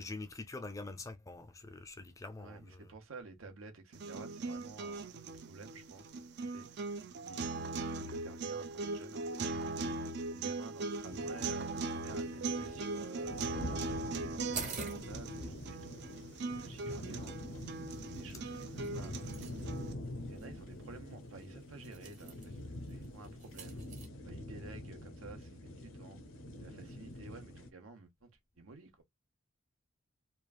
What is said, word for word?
J'ai une écriture d'un gamin de cinq ans, hein, je, je te dis clairement. Ouais, mais je... c'est pour ça, les tablettes, et cetera, c'est vraiment un problème, je pense. C'est interdire à quand jeune. Les gamins dans le tramway, faire la tête sur le portable, super bien, des choses qui ne savent pas. Il y en a, ils ont des problèmes, enfin, ils ne savent pas gérer, ils ont un problème. Enfin, ils délèguent comme ça, c'est du temps, la facilité. Ouais, mais ton gamin, en même temps, tu démolis, quoi.